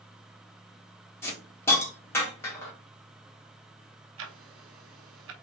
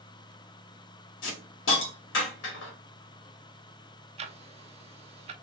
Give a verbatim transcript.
(no speech)